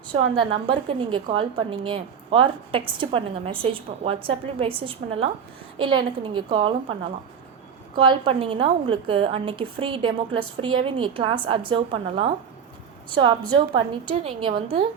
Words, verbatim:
So அந்த நம்பருக்கு நீங்கள் கால் பண்ணிங்க ஆர் டெக்ஸ்ட் பண்ணுங்கள், மெசேஜ் வாட்ஸ்அப்லேயும் மெசேஜ் பண்ணலாம், இல்லை எனக்கு நீங்கள் காலும் பண்ணலாம். கால் பண்ணிங்கன்னா உங்களுக்கு அன்றைக்கி ஃப்ரீ டெமோ கிளாஸ், ஃப்ரீயாகவே நீங்கள் கிளாஸ் அப்சர்வ் பண்ணலாம். ஸோ அப்சர்வ் பண்ணிவிட்டு நீங்கள் வந்து